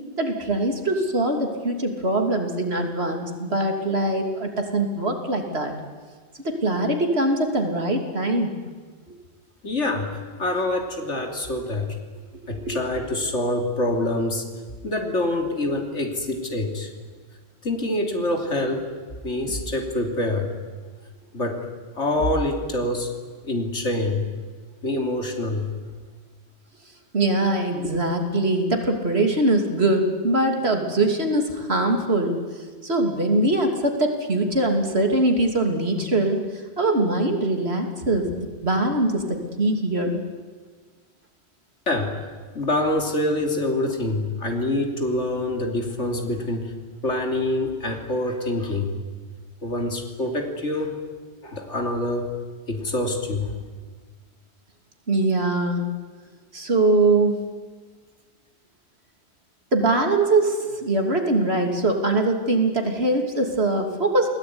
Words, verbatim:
that tries to solve the future problems in advance, but life uh, doesn't work like that. So the clarity comes at the right time. Yeah, I relate to that so that I try to solve problems that don't even exist yet. Thinking it will help me stay prepared, but all it does in drain me emotionally. Yeah, exactly. The preparation is good, but the obsession is harmful. So, when we accept that future uncertainties are natural, our mind relaxes. Balance is the key here. Yeah, balance really is everything. I need to learn the difference between planning and overthinking. One's protect you, the another exhaust you. Yeah. So, the balance is everything, right? So, another thing that helps is uh, focus